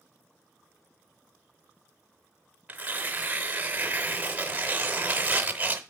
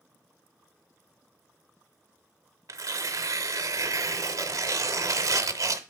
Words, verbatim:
(no speech)